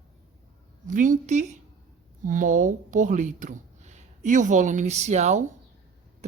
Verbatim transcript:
vinte mol por litro. E o volume inicial,